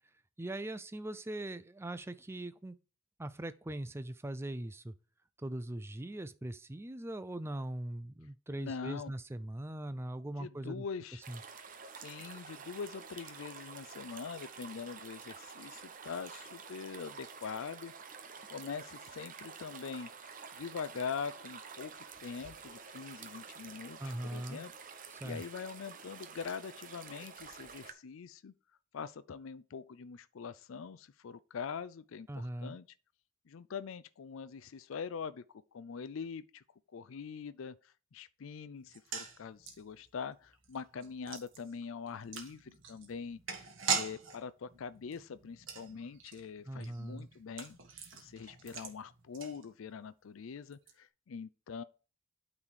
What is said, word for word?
E aí, assim, você acha que com a frequência de fazer isso, todos os dias precisa ou não? Três vezes Não, na semana, alguma de coisa do tipo duas assim? sim, de duas a três vezes na semana, dependendo do exercício, tá super adequado. Comece sempre também devagar, com pouco tempo, de quinze, vinte minutos, por Aham, exemplo, e aí certo. vai aumentando gradativamente esse exercício. Faça também um pouco de musculação, se for o caso, que é Aham, importante, juntamente com um exercício aeróbico, como elíptico, corrida, spinning, se for o caso de você gostar, uma caminhada também ao ar livre também, eh, para a tua cabeça principalmente, eh, faz aham. muito bem. Você respirar um ar puro, ver a natureza, então